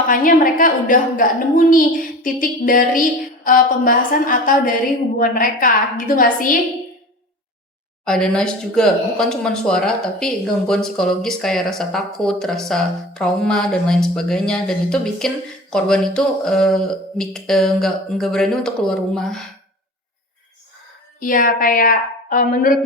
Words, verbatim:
makanya mereka udah nggak nemu nih titik dari uh, pembahasan atau dari hubungan mereka, gitu nggak sih? Ada noise juga, bukan cuma suara, tapi gangguan psikologis kayak rasa takut, rasa trauma dan lain sebagainya, dan itu bikin korban itu uh, bik, uh, nggak nggak berani untuk keluar rumah. Ya kayak uh, menurut